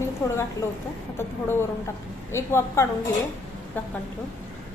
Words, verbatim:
थोडं घातलं होतं, आता थोडं वरून टाकलं. एक वाफ काढून घेऊ झाकण ठेवून.